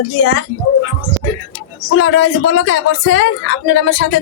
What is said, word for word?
দিয়া পোলাওটা বলকা পড়ছে, আপনারা আমার সাথে